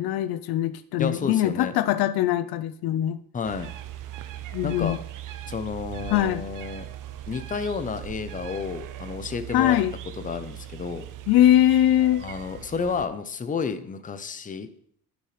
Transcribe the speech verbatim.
ないですよね、きっといや、ね。そうですよにねん経ったね。か経ってないかですよね。はい。なんか、うん。そはい。の、似たような映画をあの教えてもらったはい。ことがあるんですけど、へえ。あの、それはもうすごい昔